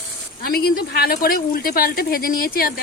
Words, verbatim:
আমি কিন্তু ভালো করে উল্টে পাল্টে ভেজে নিয়েছি। আর